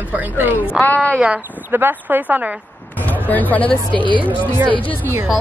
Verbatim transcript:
important things. Ah, uh, yes, the best place on earth. We're in front of the stage. The stage is here.